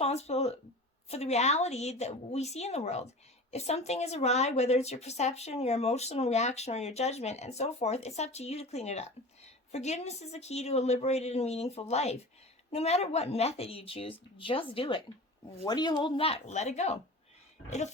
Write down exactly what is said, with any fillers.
responsible for the reality that we see in the world. If something is awry, whether it's your perception, your emotional reaction, or your judgment, and so forth, it's up to you to clean it up. Forgiveness is the key to a liberated and meaningful life. No matter what method you choose, just do it. What are you holding back? Let it go. It'll